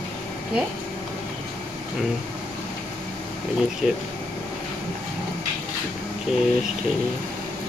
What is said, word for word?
Okay? Hmm. Lagi sikit. Okay, sikit.